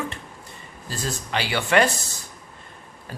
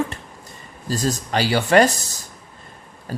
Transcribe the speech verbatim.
This is I of S, and